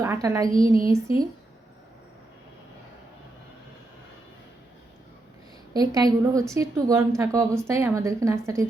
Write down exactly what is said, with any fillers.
আটা লাগিয়ে নিয়েছি। এই কাইগুলো হচ্ছে একটু গরম থাকা অবস্থায় আমাদেরকে নাস্তাটি